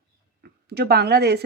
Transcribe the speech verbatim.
जो बांग्लादेश